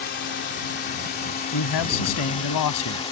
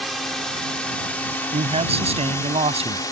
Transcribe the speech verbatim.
We have sustained a loss here.